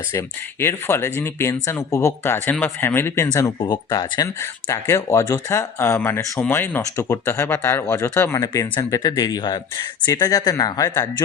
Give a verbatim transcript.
আসে। এর ফলে যিনি পেনশন উপভোক্তা আছেন বা ফ্যামিলি পেনশন উপভোক্তা আছেন তাকে অযথা মানে সময় নষ্ট করতে হয় বা তার অযথা মানে পেনশন পেতে দেরি হয়। সেটা যাতে না হয় তার জন্য